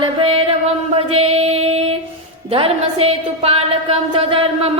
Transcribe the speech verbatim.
भैरवं भजे धर्मसेतुपालकं च धर्म